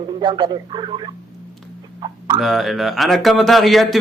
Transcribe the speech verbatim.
Laa ilaa an akka mataa kiyyaatti